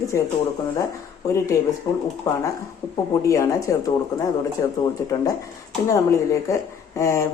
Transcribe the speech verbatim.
ചേർത്ത് കൊടുക്കുന്നത് ഒരു ടേബിൾ സ്പൂൺ ഉപ്പാണ്, ഉപ്പ് പൊടിയാണ് ചേർത്ത് കൊടുക്കുന്നത്, അതോടെ ചേർത്ത് കൊടുത്തിട്ടുണ്ട്. പിന്നെ നമ്മൾ ഇതിലേക്ക്